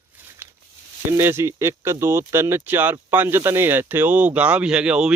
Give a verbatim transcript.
ਕਿੰਨੇ ਸੀ ਇੱਕ ਦੋ ਤਿੰਨ ਚਾਰ ਪੰਜ ਤਨੇ ਆ ਇੱਥੇ। ਉਹ ਗਾਂ ਵੀ ਹੈਗੇ ਉਹ ਵੀ